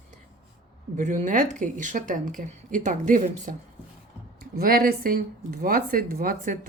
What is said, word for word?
брюнетки і шатенки. І так, дивимося. Вересень двадцять двадцять